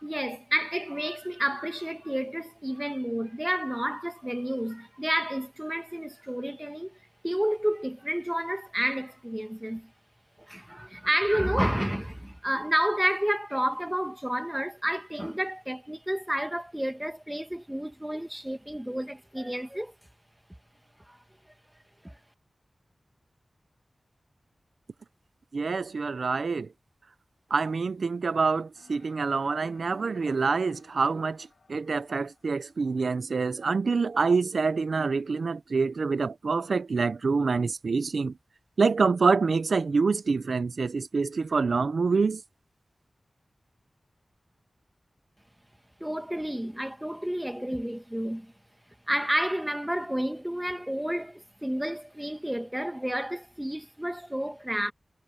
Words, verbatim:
Yes, and it makes me appreciate theaters even more. They are not just venues, they are instruments in storytelling tuned to different genres and experiences. And you know, uh, now that we have talked about genres, I think the technical side of theaters plays a huge role in shaping those experiences. Yes, you are right. I mean, think about sitting alone. I never realized how much it affects the experiences until I sat in a recliner theater with a perfect leg room and spacing. Like comfort makes a huge difference, especially for long movies. Totally, I totally agree with you. And I remember going to an old single screen theater where the seats were so cramped